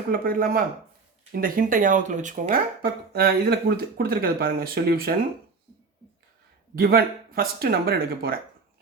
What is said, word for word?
குள்ள போயிடலாமா? இந்த ஹிண்ட்டை ஞாபகத்தில் வச்சுக்கோங்க. இப்போ இதில் கொடுத்து கொடுத்துருக்கிறது பாருங்கள், சொல்யூஷன் கிவன் ஃபஸ்ட்டு நம்பர் எடுக்க போகிறேன்.